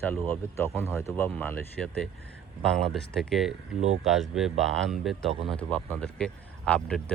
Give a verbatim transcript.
চালু হবে তখন হয়তো বা মালয়েশিয়াতে বাংলাদেশ থেকে লোক আসবে বা আনবে, তখন হয়তো বা আপনাদেরকে আপডেট